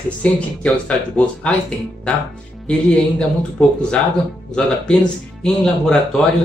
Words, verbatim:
recente, que é o estádio de Bose-Einstein, tá? Ele é ainda muito pouco usado, usado apenas em laboratório